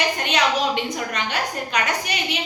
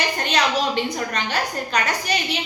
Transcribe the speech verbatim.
சரியாகும் அப்படின்னு சொல்றாங்க. சரி கடைசியா இதையும்